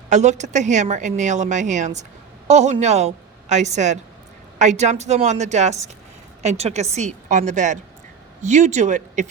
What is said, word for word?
I looked at the hammer and nail in my hands. "Oh no," I said. I dumped them on the desk and took a seat on the bed. "You do it if